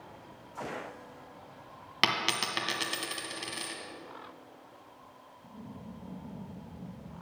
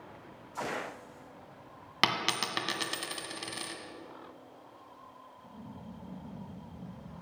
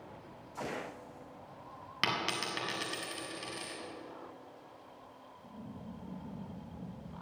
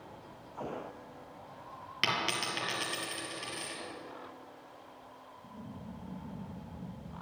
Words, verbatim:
(no speech)